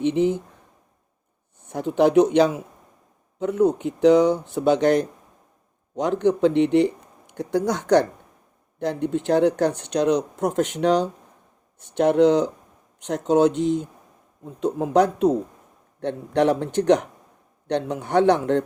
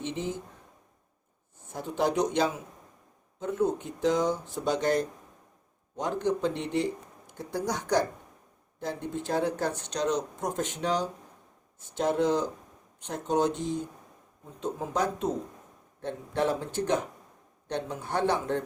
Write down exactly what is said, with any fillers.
ini satu tajuk yang perlu kita sebagai warga pendidik ketengahkan dan dibicarakan secara profesional, secara psikologi untuk membantu dan dalam mencegah dan menghalang dari